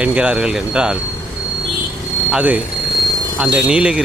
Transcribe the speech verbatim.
என்கிறார்கள் என்றால் அது அந்த நீலகிரி